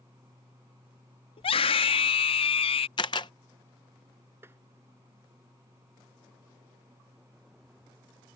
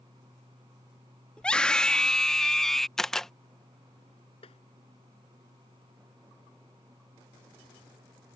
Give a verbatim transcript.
(no speech)